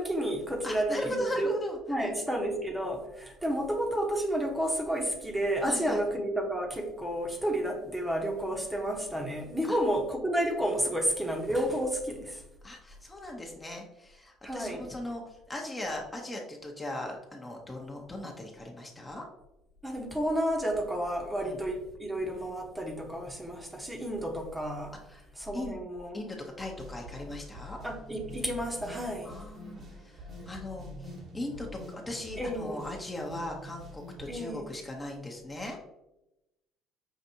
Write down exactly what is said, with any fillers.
時にこちらで、はい、したんですけど、でもともと私も旅行すごい好きで、アジアの国とかは結構一人だっては旅行してましたね。日本も国内旅行もすごい好きなんで、両方好きです。あ、そうなんですね。私もはい。その、アジア、アジアっていうと、じゃあ、あの、どの、どのあたり行かれました？あ、でも東南アジアとかは割とい、いろいろ回ったりとかはしましたし、インドとか、そのイン、辺も、インドとかタイとか行かれました？あ、い、行きました。はい。ああ、あの、インドとか、私、えあの、アえ、ジアは韓国と中ええ、国しかないんですね。